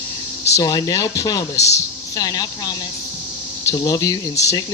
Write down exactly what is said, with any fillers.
So I now promise. So I now promise. To love you in sickness.